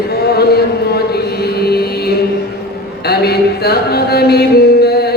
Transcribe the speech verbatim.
الشيطان الرجيم أم اتخذ مما